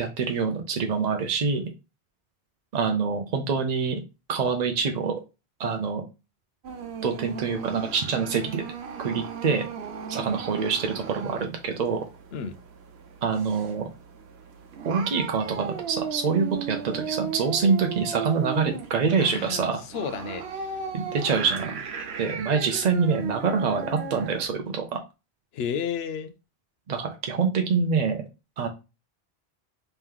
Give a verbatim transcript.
やってるような釣り場もあるし、あの、本当に川の一部を、あの、土手というか、なんかちっちゃな堰で区切って、魚放流してるところもあるんだけど、うん、あの、大きい川とかだとさ、そういうことやった時さ、増水の時に魚流れ、外来種がさ、そうだね。出ちゃうじゃん。で、前実際にね、長良川であったんだよ、そういうことが。へえ。だから基本的にね、あ